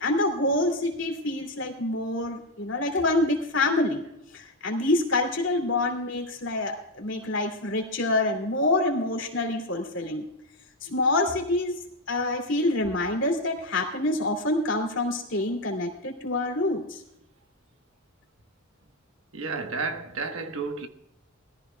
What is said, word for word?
and the whole city feels like more, you know, like a one big family. And these cultural bond makes like make life richer and more emotionally fulfilling. Small cities, uh, I feel, remind us that happiness often comes from staying connected to our roots. Yeah, that that I totally